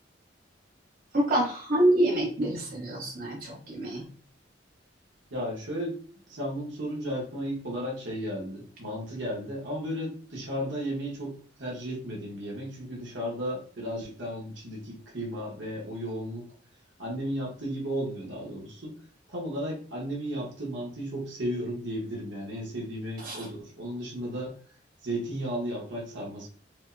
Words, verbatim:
Furkan, hangi yemekleri seviyorsun en çok yemeği? Ya şöyle sen bunu sorunca aklıma ilk olarak şey geldi. Mantı geldi. Ama böyle dışarıda yemeği çok tercih etmediğim bir yemek. Çünkü dışarıda birazcık daha onun içindeki kıyma ve o yoğunluk annemin yaptığı gibi olmuyor daha doğrusu. Tam olarak annemin yaptığı mantıyı çok seviyorum diyebilirim yani. En sevdiğim yemek odur. Onun dışında da zeytinyağlı yaprak sarması.